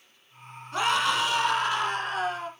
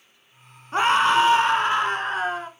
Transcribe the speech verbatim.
(no speech)